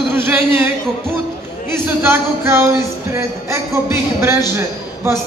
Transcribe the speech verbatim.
Udruženje Eko Put, isto tako kao ispred Eko Bih mreže Bosne.